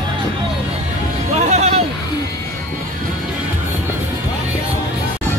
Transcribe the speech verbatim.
Wow!